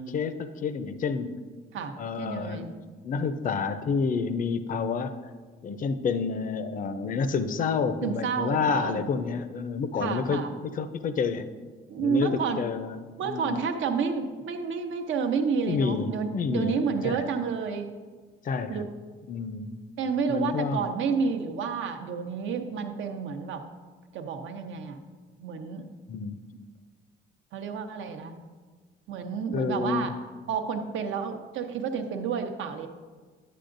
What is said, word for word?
เคสสักเคสหนึ่งอย่างเช่นค่ะเอ่เช่นยัองไงนักศึกษาที่มีภาวะอย่างเช่นเป็นเอ่ออะไรนะซึมเศร้าซึเป็นมไบเศร้าโพล่าอ๋ออะไรพวกเนี้ยเออเมื่อก่อนค่ะเราไม่ค่อยค่ะไม่ค่อยไม่ค่อยเจอไงอืเดี๋ยวนี้รู้สึกมเมื่อก่อนจะเมื่อก่อนแทบจะไม่ไม่ไม่ไม่เจอไม่มีเลไม่มียเนาะเดี๋ยวไม่มีเดี๋ยวนี้เหมือนเยใช่อะจังเลยใช่ครับหรืออืมเองไม่รู้ว่าแต่มันก็ก่อนไม่มีหรือว่าเดี๋ยวนี้มันเป็นเหมือนแบบจะบอกว่ายังไงอ่ะเหมือน อืมเขาเรียกว่าอะไรนะเหมือนเหมือนคือแบบว่าพอคนเป็นแล้วจะคิดว่าตัวเองเป็นด้วยหรือเปล่าลิศ